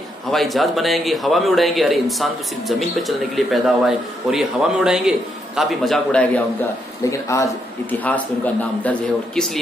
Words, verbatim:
हवाई जहाज बनाएंगे, हवा में उड़ाएंगे। अरे इंसान तो सिर्फ जमीन पे चलने के लिए पैदा हुआ है और ये हवा में उड़ाएंगे। काफी मजाक उड़ाया गया उनका, लेकिन आज इतिहास में उनका नाम दर्ज है। और किस लिए